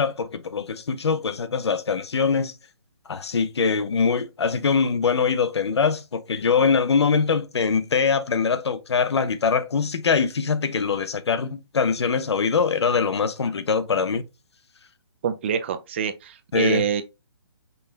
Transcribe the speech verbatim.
porque por lo que escucho, pues sacas las canciones, así que muy, así que un buen oído tendrás, porque yo en algún momento intenté aprender a tocar la guitarra acústica y fíjate que lo de sacar canciones a oído era de lo más complicado para mí. Complejo, sí. Sí. Eh,